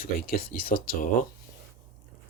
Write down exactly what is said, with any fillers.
수가 있겠, 있었죠.